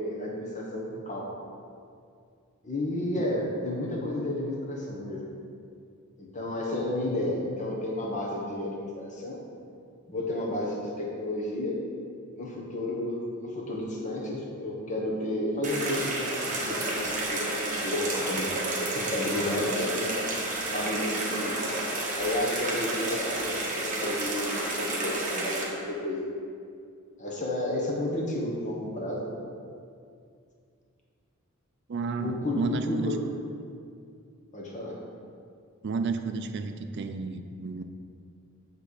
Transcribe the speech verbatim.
administração com cálculo. E é, tem muita coisa de administração mesmo. Então, essa é a minha ideia. Então, eu tenho uma base de administração, vou ter uma base de tecnologia. No futuro, no, no futuro distante, eu quero ter, fazer Essa, esse é o meu objetivo no longo prazo. Uma, por uma das coisas, Pode falar. uma das coisas que a gente tem